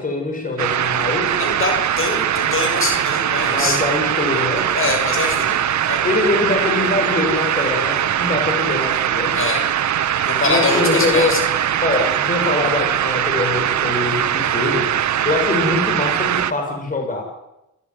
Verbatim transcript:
no chão da final. Não dá tanto dano assim, mas... Mas dá um estouro, né? É, mas ajuda. Ele mesmo dá aquele exagero na terra. Não dá pra comer, né? É. Vou falar da outra experiência. Ó, vamos falar da anteriormente que eu fiz. Eu acho ele muito massa e fácil de jogar.